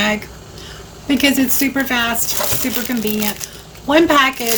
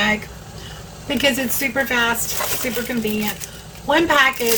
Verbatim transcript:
bag because it's super fast, super convenient. One package